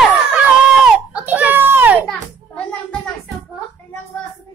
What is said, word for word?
Oke guys, tenang tenang tenang tenang.